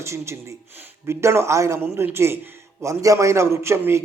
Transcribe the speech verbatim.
దర్శించింది. బిడ్డను ఆయన ముందుంచి వంద్యమైన వృక్షం మీ